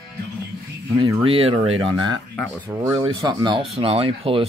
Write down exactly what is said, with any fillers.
Let me reiterate on that. That was really something else. So now let me pull this